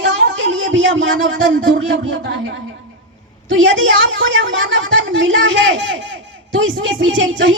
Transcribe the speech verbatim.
नेताओं के लिए भी यह मानव तन दुर्लभ होता है। तो यदि आपको यह मानव तन मिला है तो इसके पीछे कहीं